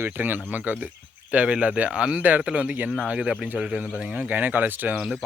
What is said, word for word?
விட்டுருங்க, நமக்கு அது தேவையில்லாது. அந்த இடத்துல வந்து என்ன ஆகுது அப்படின்னு சொல்லிட்டு வந்து பார்த்திங்கன்னா கைனகாலஜிஸ்ட்டை வந்து